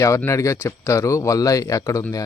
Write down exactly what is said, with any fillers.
ఎవరిని అడిగా చెప్తారు వల్లాయ్ ఎక్కడుంది అని.